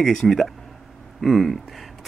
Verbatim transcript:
계십니다. 음,